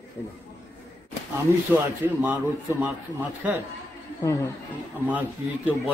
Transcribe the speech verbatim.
আমিষও আছে, মা রোজ তো মাছ মাছ খায়, মাছ যদি কেউ